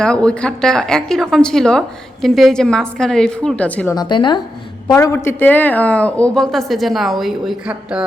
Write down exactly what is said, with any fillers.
ওই খাটটা একই রকম ছিল, কিন্তু এই যে মাঝখানের এই ফুলটা ছিল না, তাই না? পরবর্তীতে ও বলতেছে যে না ওই ওই খাটটা